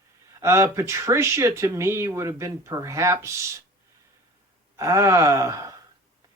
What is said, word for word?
Uh, Patricia, to me, would have been perhaps... Uh,